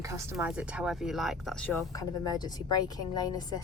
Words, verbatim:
Customize it however you like. That's your kind of emergency braking lane assist.